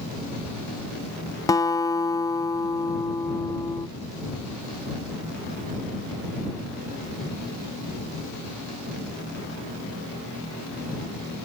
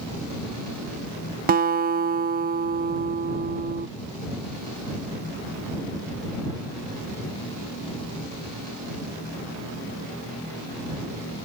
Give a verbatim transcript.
(no speech)